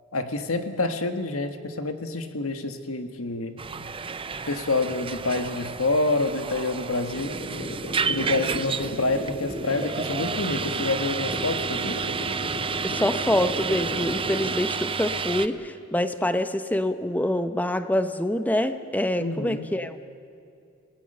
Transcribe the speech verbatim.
Aqui sempre tá cheio de gente, principalmente esses turistas que, que pessoal do, de países de fora, do interior do Brasil, do lugares que não tem praia, porque as praias aqui são muito bonitas. Você já viu as fotos aqui? Só foto mesmo, infelizmente nunca fui, mas parece ser uma, uma água azul, né? É, como é que é?